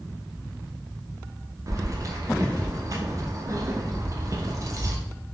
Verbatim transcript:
(no speech)